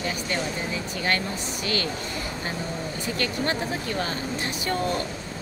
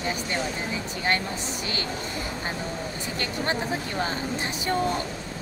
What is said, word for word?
出しては全然違いますし、あの移籍が決まった時は多少